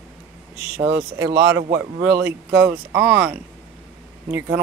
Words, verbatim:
Shows a lot of what really goes on. And you're going to